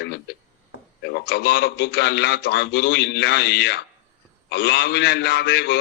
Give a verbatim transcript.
പറയുന്നുണ്ട്. വഖദാ റബ്ബുക അല്ലാ തഅബുദു ഇല്ലാ ഇയ്യാ, അള്ളാഹുവിനെ അല്ലാതെ